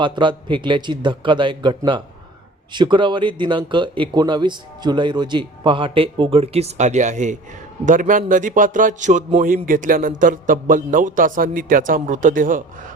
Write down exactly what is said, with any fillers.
पात्रात फेकल्याची धक्कादायक घटना शुक्रवारी दिनांक एकोणावीस जुलै रोजी पहाटे उघडकीस आली आहे. दरम्यान नदीपात्रात शोध मोहीम घेतल्यानंतर तब्बल नऊ तासांनी त्याचा मृतदेह